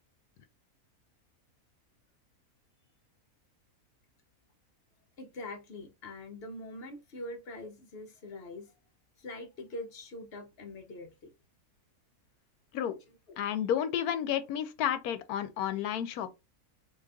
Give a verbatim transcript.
Exactly, and the moment fuel prices rise, flight tickets shoot up immediately. True. And don't even get me started on online shopping.